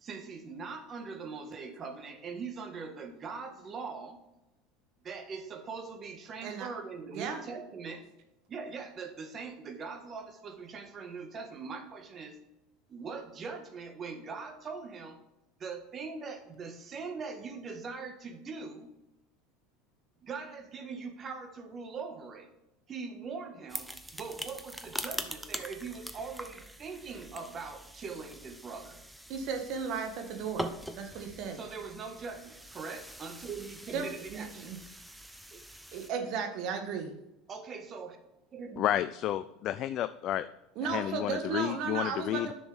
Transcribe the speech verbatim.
since he's not under the Mosaic covenant and he's under the God's law that is supposed to be transferred the, in the yeah. New Testament. Yeah, yeah, the, the same, the God's law that's supposed to be transferred in the New Testament. My question is, what judgment, when God told him the thing that, the sin that you desire to do, God has given you power to rule over it. He warned him, but what was the judgment there if he was already thinking about killing his brother? He said sin lies at the door. That's what he said. So there was no judgment, correct? Until he committed there, the action. Exactly, I agree. Okay, so... Right, so the hang up, all right. No, Hannah, so you wanted to read? No, no, you wanted no, to read? Gonna...